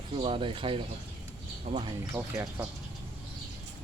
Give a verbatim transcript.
คือว่าได้ไข่แล้วครับเอามาให้เขาแขกครับ